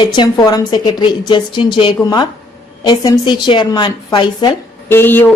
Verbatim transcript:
H M forum secretary Justin Jayakumar, S M C chairman Faisal, A E O